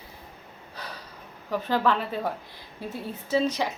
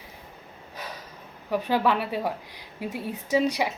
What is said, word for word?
সবসময় বানাতে হয়, কিন্তু ইনস্ট্যান্ট